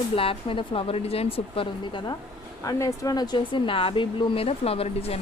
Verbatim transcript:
Black మీద flower design super ఉంది కదా. అండ్ నెక్స్ట్ వన్ వచ్చేసి నావీ బ్లూ మీద ఫ్లవర్ డిజైన్.